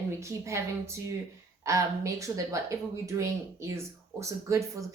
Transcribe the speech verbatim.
and we keep having to um, make sure that whatever we're doing is also good for the